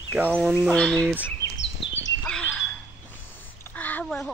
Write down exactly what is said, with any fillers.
Go on, no need.